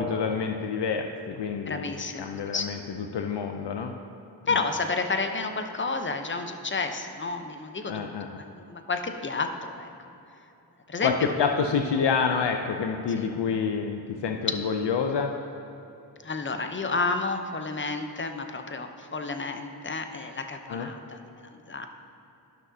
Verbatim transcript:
totalmente diversi, quindi Bravissimo, cambia sì. veramente tutto il mondo, no? Però sapere fare almeno qualcosa è già un successo, no, di non dico Eh, tutto, eh. ma ma qualche piatto, ecco. Per Qualche esempio piatto siciliano, ecco, che ti di sì. cui ti senti orgogliosa? Allora, io amo follemente, ma proprio follemente, ehm, la Eh? carbonara di melanzane.